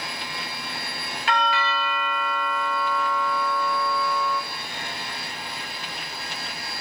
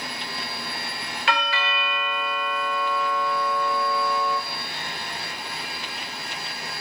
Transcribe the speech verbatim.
(no speech)